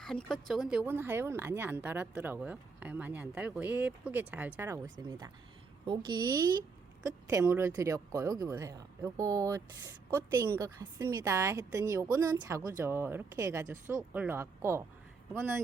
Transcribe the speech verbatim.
많이 컸죠. 근데 요거는 하엽을 많이 안 달았더라고요. 하엽 많이 안 달고 예쁘게 잘 자라고 있습니다. 여기 끝에 물을 들였고, 여기 보세요. 요거 꽃대인 것 같습니다 했더니 요거는 자구죠. 이렇게 해가지고 쑥 올라왔고, 요거는